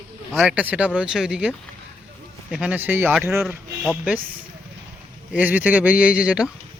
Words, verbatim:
আর একটা set up রয়েছে ওইদিকে। এখানে সেই আঠেরোর অফ বেস এসবি থেকে বেরিয়ে এই যে যেটা